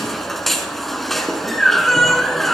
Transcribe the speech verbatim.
(no speech)